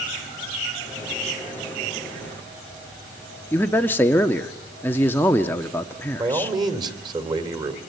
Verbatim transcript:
You had better say earlier, as he is always out about the parish. By all means, said Lady Ruby.